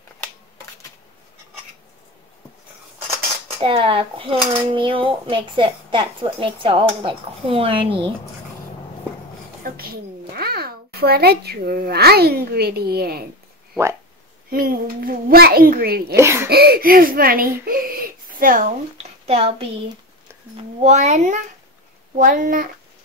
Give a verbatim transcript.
The cornmeal makes it, that's what makes it all like corny. Okay, now for the dry ingredients. What? I mean, wet ingredients. That's funny. So, there'll be one, one